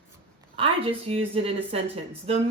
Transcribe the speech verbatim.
I just used it in a sentence. The